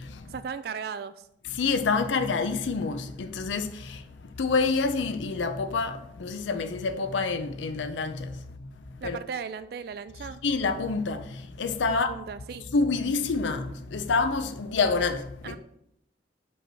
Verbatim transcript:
O sea, estaban cargados. Sí, estaban cargadísimos. Entonces, tú veías y, y la popa, no sé si se me dice popa en, en las lanchas. ¿La pero, parte de adelante de la lancha? Y la punta. Estaba la punta, sí. subidísima. Estábamos diagonal. Ah.